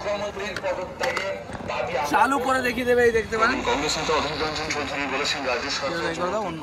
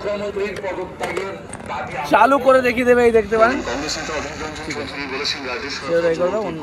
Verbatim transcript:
চালু করে দেখিয়ে দেবে, এই দেখতে পারেন।